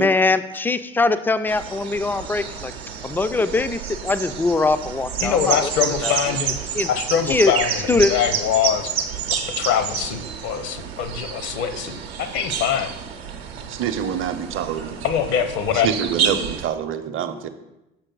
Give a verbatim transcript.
Man, she tried to tell me when we go on break, she's like, I'm not gonna babysit. I just blew her off and walked out. You know what I struggle finding? I struggle finding the exact was a travel suit or a, a sweatsuit. I can't find it. Snitching will not be tolerated. I want that for what I do. Snitching will never be tolerated. I don't care.